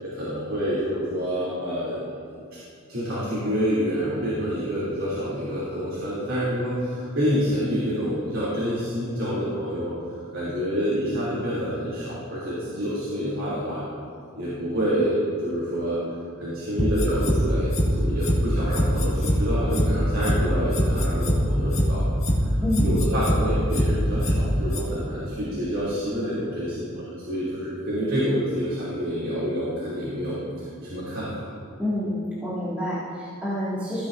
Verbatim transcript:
可能会就是说，呃，经常去约一约，然后变成了一个比较小的一个朋友圈。但是说跟以前比那种比较真心交的朋友，感觉一下就变得很少，而且自己有心里话的话，也不会就是说很轻易的表露出来，就是也不想让朋友圈知道，也不想让家人知道，也不想让任何朋友知道。有的话可能也也是比较少，就是说很难去结交新的那种真心朋友。所以就是根据这个问题，我想跟你聊一聊，看你有没有什么看法。嗯，我明白。嗯，其实